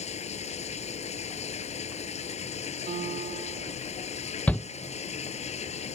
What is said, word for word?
(no speech)